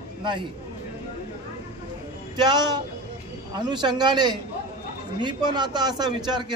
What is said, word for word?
नाही। त्या अनुषंगाने मी पण आता असा विचार केला